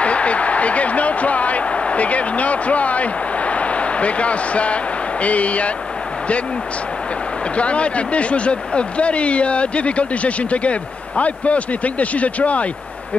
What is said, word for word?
He, he, he gives no try. He gives no try because uh, he uh, didn't. Well, I think this was a, a very uh, difficult decision to give. I personally think this is a try.